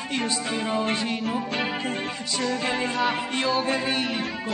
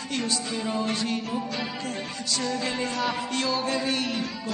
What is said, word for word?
just för oss in och koke, söga liha, jooge viin.